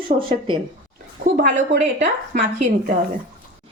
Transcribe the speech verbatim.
সর্ষের তেল। খুব ভালো করে এটা মাখিয়ে নিতে হবে।